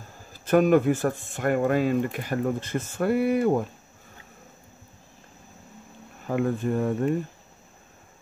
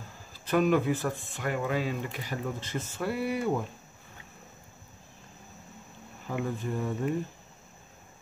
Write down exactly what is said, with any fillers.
تنفيسات الصغيرين اللي كيحلوا داكشي الصغيور بحال هادي هادي